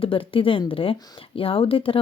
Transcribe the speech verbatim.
ಇದು ಬರ್ತಿದೆ ಅಂದರೆ ಯಾವುದೇ ಥರ